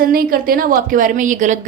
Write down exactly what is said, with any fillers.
नहीं करते ना, वो आपके बारे में ये गलत